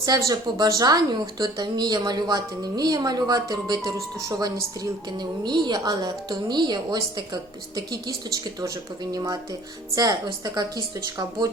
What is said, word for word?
Це вже по бажанню, хто там вміє малювати, не вміє малювати, робити розташовані стрілки не вміє, але хто вміє, ось така, такі кісточки теж повинні мати. Це ось така кісточка